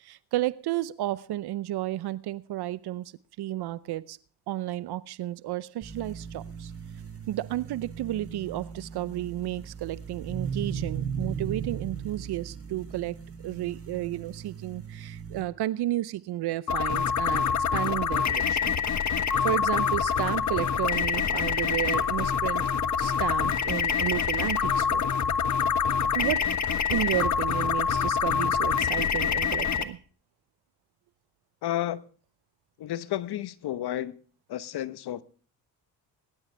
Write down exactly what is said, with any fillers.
Collectors often enjoy hunting for items at flea markets, online auctions, or specialized shops. The unpredictability of discovery makes collecting engaging, motivating enthusiasts to collect, re, uh, you know, seeking, uh, continue seeking rare finds and expanding their collection. For example, stamp collector may find a rare misprint stamp in a local antique store. What, in your opinion, makes discovery so exciting in collecting? Uh, Discoveries provide a sense of